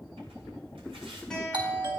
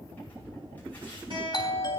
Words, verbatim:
(no speech)